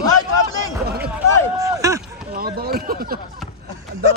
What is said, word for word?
Ay, traveling! Ay!